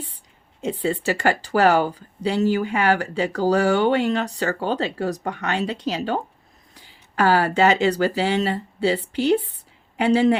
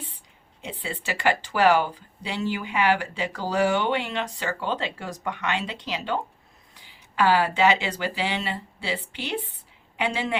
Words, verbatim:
it says to cut twelve. Then you have the glowing circle that goes behind the candle. Uh, that is within this piece. And then the